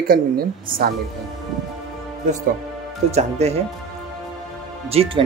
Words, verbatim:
Convenient शामिल है। दोस्तों तो जानते हैं जी ट्वेंटी